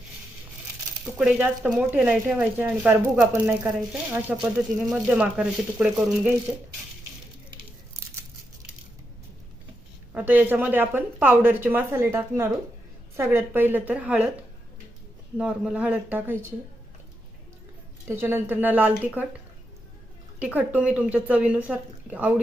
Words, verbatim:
तुकडे जास्त मोठे नाही ठेवायचे आणि फार भुगा पण नाही करायचा. अशा पद्धतीने मध्यम आकाराचे तुकडे करून घ्यायचे. आता याच्यामध्ये आपण पावडरचे मसाले टाकणार आहोत. सगळ्यात पहिलं तर हळद, नॉर्मल हळद टाकायची. त्याच्यानंतर ना लाल तिखट. तिखट तुम्ही तुमच्या चवीनुसार आवडी